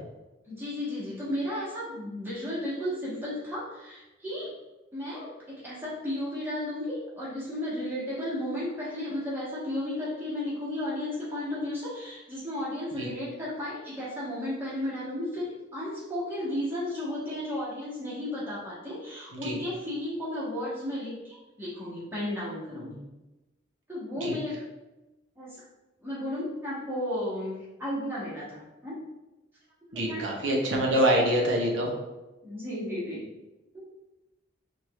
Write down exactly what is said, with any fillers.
जी, जी, जी, जी। तो मेरा ऐसा विज़ुअल बिल्कुल सिंपल था कि मैं एक ऐसा पीओवी डाल दूँगी और जिसमें मैं रिलेटेबल मोमेंट पहले मतलब ऐसा पीओवी करके मैं लिखूँगी ऑडियंस के पॉइंट ऑफ व्यू से, जिसमें ऑडियंस जी, रिलेट कर पाएँ, एक ऐसा मोमेंट पहले मैं डालूँगी। फिर अनस्पोकन रीज़न्स जो होते हैं, जो ऑडियंस नहीं बता पाते, जी, उनके फीलिंग को मैं वर्ड्स में लिख के लिखूँगी, पेन डाउन करूँगी। तो वो जी। मेरे ऐसा मैं बोलूँगी कि आपको आइडिया मिला था, है ना? फिर आपने जी, बताया काफ़ी अच्छा मतलब आइडिया था ये तो। जी, जी, जी।